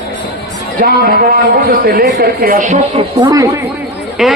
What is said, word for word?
जहां भगवान बुद्ध से लेकर के अशोक की पूरी